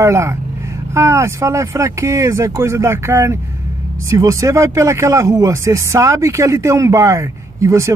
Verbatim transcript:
lá. Ah, se falar é fraqueza, é coisa da carne. Se você vai pelaquela rua, você sabe que ali tem um bar e você